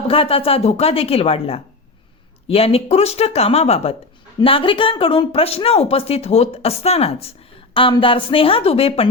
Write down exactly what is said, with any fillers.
अपघाताचा धोका देखील वाढला. या निकृष्ट कामाबाबत नागरिकांकडून प्रश्न उपस्थित होत असतानाच आमदार स्नेहा दुबे